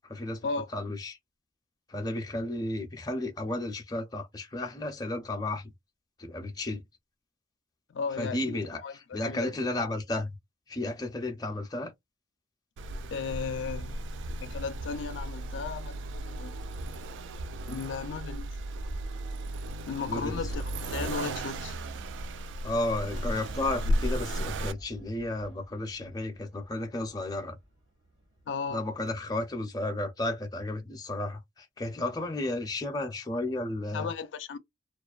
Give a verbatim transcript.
ففي ناس اه. بتحط على الوش. فده بيخلي بيخلي أولا شكلها طع- شكلها أحلى، ثانيا طعمها أحلى، تبقى بتشد. اه فدي يعني من الأ- طبعا يبقى من فيها الأكلات اللي أنا عملتها. في أكلة تانية أنت عملتها؟ آه، أكلات تانية أنا عملتها النودلز، المكرونة نودلز. بتبقى اللي هي الوايت صوص. اه جربتها قبل كده، بس ما كانتش اللي هي مكرونة الشعبية، كانت مكرونة كده صغيرة. اه. لا مكرونة خواتم صغيرة جربتها، كانت عجبتني الصراحة. كانت يعتبر هي شبه شوية ال- شبه البشاميل.